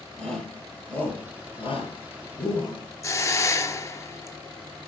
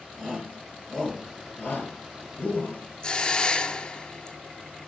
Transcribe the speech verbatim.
(no speech)